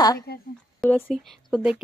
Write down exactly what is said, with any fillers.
इसको देख